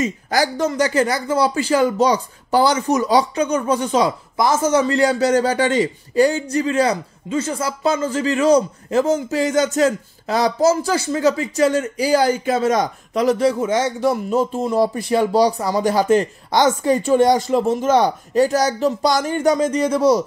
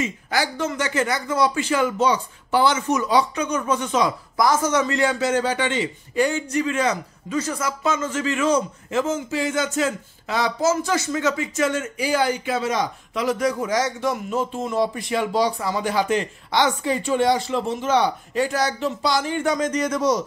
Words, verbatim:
একদম দেখেন একদম official box, powerful octa-core processor, পাঁচ হাজার মিলি অ্যাম্পিয়ারের ব্যাটারি, এইট জিবি র্যাম, দুশো ছাপ্পান্ন জিবি রোম এবং পেয়ে যাচ্ছেন পঞ্চাশ মেগাপিক্সেলের এআই ক্যামেরা। তাহলে দেখুন একদম নতুন অফিসিয়াল বক্স আমাদের হাতে আজকেই চলে আসলো বন্ধুরা। এটা একদম পানির দামে দিয়ে দেবো।